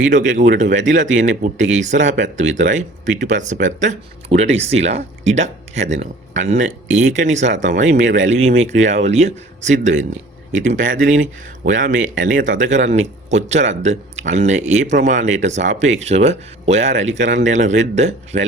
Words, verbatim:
පීඩෝක එක උඩට වැදිලා තියෙන්නේ පුට් එකේ ඉස්සරහා පැත්ත විතරයි. පිටුපස්ස පැත්ත උඩට ඉස්සිලා ඉඩක් හැදෙනවා. අන්න ඒක නිසා තමයි මේ රැලිවීමේ ක්‍රියාවලිය සිද්ධ වෙන්නේ. ඉතින් පැහැදිලිනේ. ඔයා මේ ඇණය තද කරන්නේ කොච්චරක්ද? අන්න ඒ ප්‍රමාණයට සාපේක්ෂව ඔයා රැලි කරන්න යන රෙද්ද